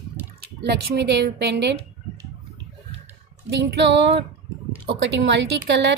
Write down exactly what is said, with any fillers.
Lakshmidevi pendant. దీంట్లో ఒకటి multi colour